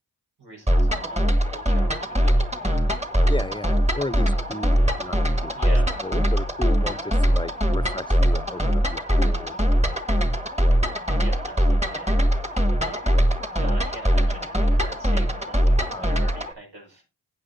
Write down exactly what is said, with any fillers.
Recent. Yeah, yeah. Or at least cool. Not yeah. Cool, but a cool one just to like reflect on you and open up your cool. Yeah. Uh, I can't imagine that same already kind of